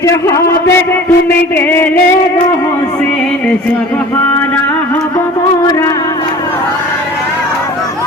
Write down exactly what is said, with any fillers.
হবে তুমি গেলে গো হোসেন সর্বহারা হব মোরা